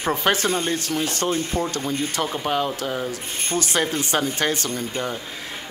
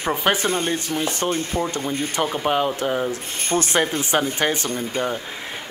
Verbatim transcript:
Professionalism is so important when you talk about uh, food safety and sanitation, and uh,